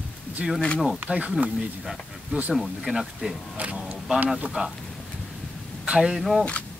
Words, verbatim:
じゅうよねんの台風のイメージがどうしても抜けなくて、あのバーナーとか替えの